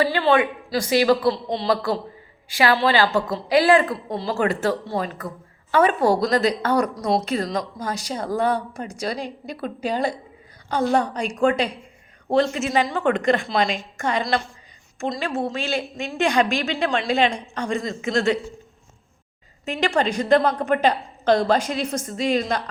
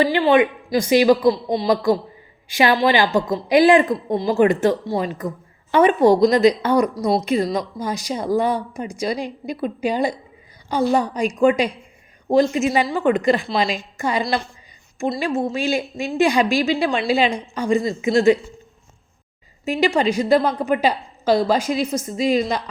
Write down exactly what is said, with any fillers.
കുഞ്ഞുമോൾ നുസൈബക്കും ഉമ്മക്കും ഷാമോനാപ്പക്കും എല്ലാവർക്കും ഉമ്മ കൊടുത്തു. മോൻക്കും അവർ പോകുന്നത് അവർ നോക്കി നിന്നു. മാഷാ അല്ലാ, പഠിച്ചോനെ എൻ്റെ കുട്ടിയാൾ അല്ലാ ആയിക്കോട്ടെ, ഓൽക്ക് ജി നന്മ കൊടുക്ക് റഹ്മാനെ. കാരണം പുണ്യഭൂമിയിൽ നിൻ്റെ ഹബീബിൻ്റെ മണ്ണിലാണ് അവർ നിൽക്കുന്നത്. നിൻ്റെ പരിശുദ്ധമാക്കപ്പെട്ട കഅബ ഷരീഫ് സ്ഥിതി ചെയ്യുന്ന